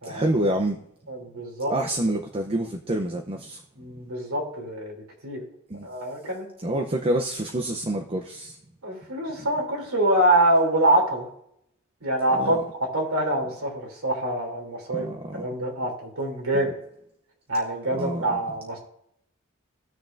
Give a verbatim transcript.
حلو يا عم. بالظبط. احسن من اللي كنت هتجيبه في الترم ذات نفسه. بالظبط بكتير. آه، كانت هو الفكرة بس في فلوس السمر كورس. فلوس السمر كورس و- والعطل. يعني عطلت اه عطلت اهلي عن السفر الصراحة، المصايف اه والكلام ده عطلتهم جامد. يعني الجامعة اه بتاع